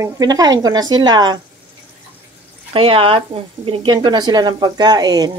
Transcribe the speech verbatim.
Pinakain ko na sila. Kaya binigyan ko na sila ng pagkain.